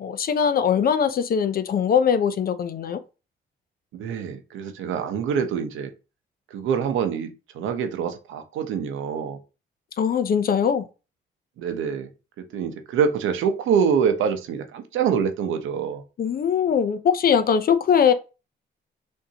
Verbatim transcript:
어 시간을 얼마나 쓰시는지 점검해 보신 적은 있나요? 네. 그래서 제가 안 그래도 인제 그걸 한번 이 전화기에 들어가서 봤거든요. 아 진짜요? 네네. 그랬더니 인제 그래 갖고 제가 쇼크에 빠졌습니다. 깜짝 놀랐던 거죠. 오. 혹시 약간 쇼크에